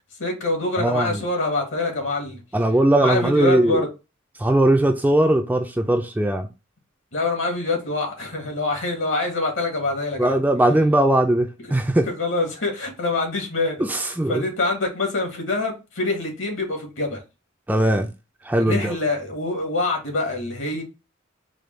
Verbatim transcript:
سكه ودغري، انا معايا اه صور هبعتها لك يا معلم. انا بقول لك انا ومعايا فيديوهات صحابي برضه. صحابي وروني شويه صور طرش طرش يعني. لا انا معايا فيديوهات لوحد. لو عايز لو عايز ابعتها لك ابعتها لك بعد عادي. بعدين بقى وعد ده. خلاص. انا ما عنديش مال. فانت عندك مثلا في دهب في رحلتين بيبقى في الجبل. تمام، حلو الجو. رحله و- وعد بقى اللي هي